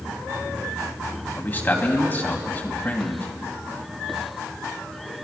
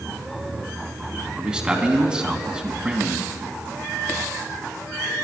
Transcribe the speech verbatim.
Are we stopping in the south with some friends?